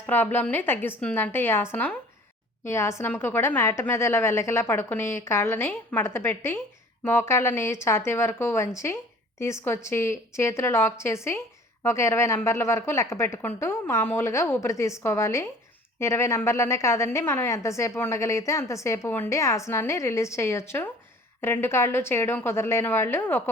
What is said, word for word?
ప్రాబ్లమ్ని తగ్గిస్తుందంటే ఈ ఆసనం. ఈ ఆసనంకు కూడా మ్యాట్ మీద ఇలా వెల్లకిలా పడుకుని కాళ్ళని మడత పెట్టి మోకాళ్ళని ఛాతీ వరకు వంచి తీసుకొచ్చి చేతులు లాక్ చేసి ఒక ఇరవై నెంబర్ల వరకు లెక్క పెట్టుకుంటూ మామూలుగా ఊపిరి తీసుకోవాలి. ఇరవై నెంబర్లనే కాదండి, మనం ఎంతసేపు ఉండగలిగితే అంతసేపు ఉండి ఆసనాన్ని రిలీజ్ చేయొచ్చు. రెండు కాళ్ళు చేయడం కుదరలేని వాళ్ళు ఒక్కొక్క